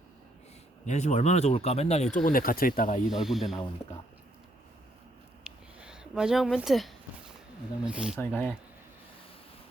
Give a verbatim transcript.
얘는 지금 얼마나 좋을까? 맨날 이 좁은 데 갇혀있다가 이 넓은 데 나오니까. 마지막 멘트. 마지막 멘트 인선이가 해.